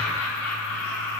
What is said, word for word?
(no speech)